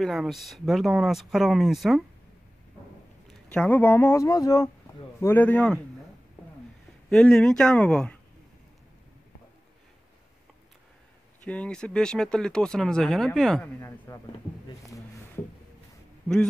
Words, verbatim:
Bilamiz. Bir donasi qirq ming so'm. Kami bormi ozmi yo? Bo'ladigan. ellik ming kami bor. Keyingisi besh metrlik to'sinimiz ekan, bu ham. bir yuz